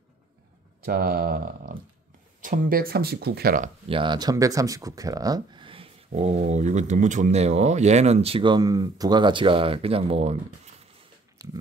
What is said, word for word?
자, 천백삼십구 캐럿. 야, 천백삼십구 캐럿. 오, 이거 너무 좋네요. 얘는 지금 부가가치가 그냥 뭐